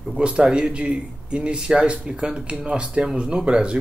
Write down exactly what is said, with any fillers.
Eu gostaria de iniciar explicando que nós temos no Brasil